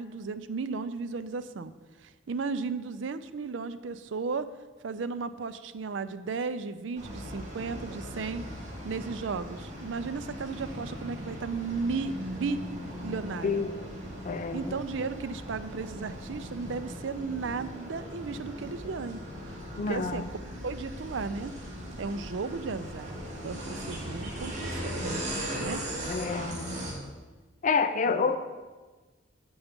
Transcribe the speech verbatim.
de duzentos milhões de visualização. Imagine duzentos milhões de pessoas fazendo uma apostinha lá de dez, de vinte, de cinquenta, de cem nesses jogos. Imagina essa casa de aposta como é que vai estar bilionária. Então o dinheiro que eles pagam para esses artistas não deve ser nada em vista do que eles ganham. Porque não. Assim, como foi dito lá, né? É um jogo de azar. É, é eu...